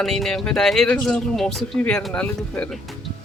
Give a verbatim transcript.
ओमफ्राय दा एरजों रुमावसो फैबाय आरोना लोगोफोर